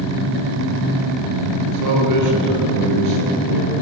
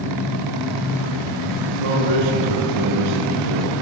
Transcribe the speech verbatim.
Salvation and liberty.